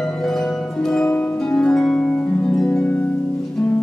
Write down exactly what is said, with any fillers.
(no speech)